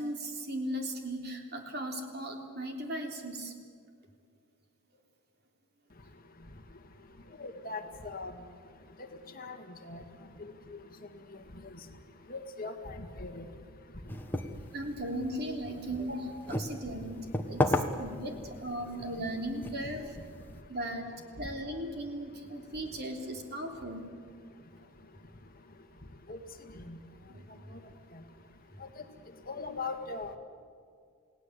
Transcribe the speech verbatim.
seamlessly across all my devices. Oh, that's uh, that's a challenge. I have been through so many of those. What's your kind favorite? I'm currently liking Obsidian. It's a bit of a learning curve, but the linking features is powerful. Obsidian. I have heard of that. But it's, it's all about uh,